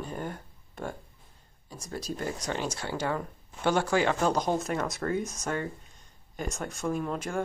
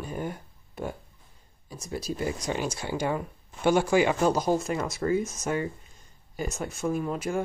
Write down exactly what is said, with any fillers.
Yeah, but it's a bit too big, so it needs cutting down. But luckily I've built the whole thing out of screws, so it's like fully modular.